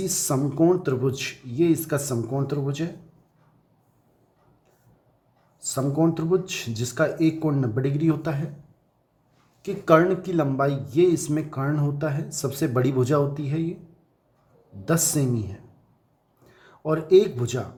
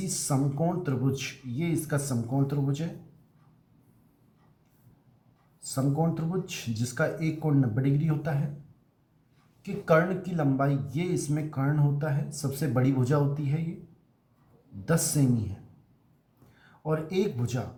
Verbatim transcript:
समकोण त्रिभुज, ये इसका समकोण त्रिभुज है, समकोण त्रिभुज जिसका एक कोण नब्बे डिग्री होता है, कि कर्ण की लंबाई, ये इसमें कर्ण होता है, सबसे बड़ी भुजा होती है, ये दस सेमी है, और एक भुजा